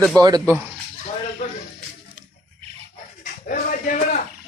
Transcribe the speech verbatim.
Hidad po, hidad po.